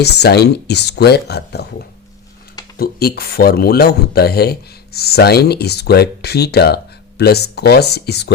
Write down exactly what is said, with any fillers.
sine square आता हो तो एक फॉर्मूला होता है sine square theta plus cos square